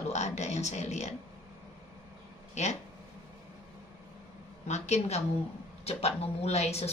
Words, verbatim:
selalu ada yang saya lihat. Ya, makin kamu cepat memulai sesuatu